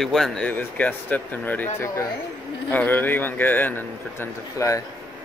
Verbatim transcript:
We went, it was gassed up and ready Run to away. go. Oh really? You won't get in and pretend to fly?